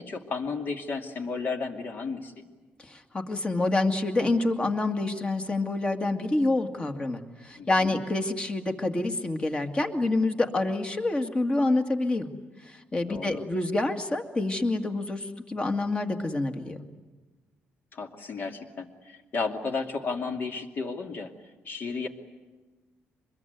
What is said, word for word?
En çok anlam değiştiren sembollerden biri hangisi? Haklısın, modern şiirde en çok anlam değiştiren sembollerden biri yol kavramı. Yani klasik şiirde kaderi simgelerken günümüzde arayışı ve özgürlüğü anlatabiliyor. E, bir de Doğru. rüzgarsa değişim ya da huzursuzluk gibi anlamlar da kazanabiliyor. Haklısın gerçekten. Ya bu kadar çok anlam değişikliği olunca şiiri